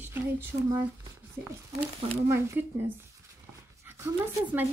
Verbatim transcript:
Ich da jetzt schon mal. Muss ja echt aufräumen. Oh mein Goodness. Ja, komm, lass uns mal die